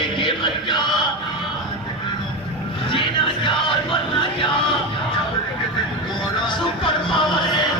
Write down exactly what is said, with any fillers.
जीना क्या और मरना क्या, सुपर पावर है।